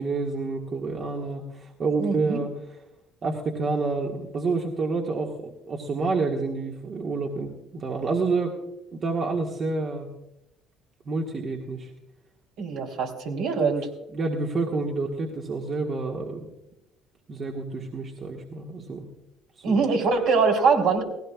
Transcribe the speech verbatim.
Chinesen, Koreaner, Mhm. Europäer, Afrikaner. Also ich habe da Leute auch aus Somalia gesehen, die Urlaub in, da machen. Also da, da war alles sehr multiethnisch. Ja, Und faszinierend. ja, die Bevölkerung, die dort lebt, ist auch selber sehr gut durchmischt, sage ich mal. Also Mhm, so. Ich wollte gerade fragen, wann